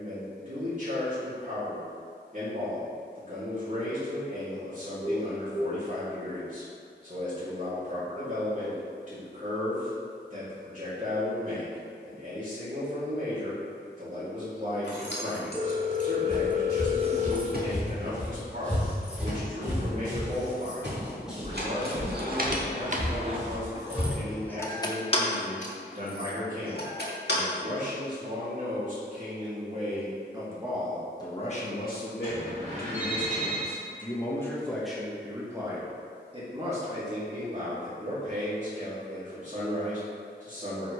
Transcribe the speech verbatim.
been duly charged with power. In all, the gun was raised to an angle of something under forty-five degrees, so as to allow proper development to the curve that the projectile would make. And any signal from the major, the light was applied to the primes. Observe that just as the movement taken enough of his power, which drew from major whole line, resulting in the activated done by her cannon. When the Russian's long nose came in the way of the ball, the Russian must submit to his chance. A few moments reflection, he replied, "It must, I think, be allowed that your pay was calculated from sunrise to sunrise.